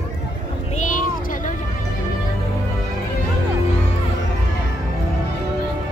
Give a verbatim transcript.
चलो